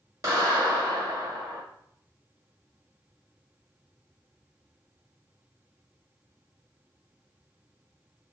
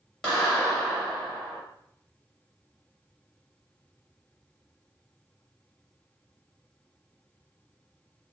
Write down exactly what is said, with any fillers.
(no speech)